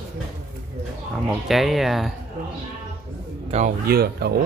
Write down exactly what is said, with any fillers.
Một trái cầu dừa đủ.